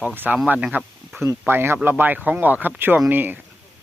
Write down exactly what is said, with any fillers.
สองสามวันนะครับพึ่งไปครับระบายของออกครับช่วงนี้